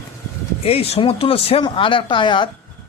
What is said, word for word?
এই সমতুল্য সেম আর একটা আয়াত